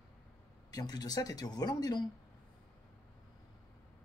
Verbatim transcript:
Puis en plus de ça, t'étais au volant, dis donc.